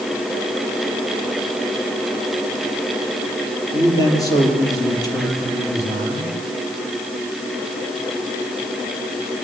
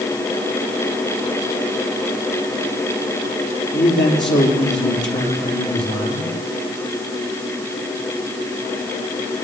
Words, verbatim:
You then so easily turn your nose on.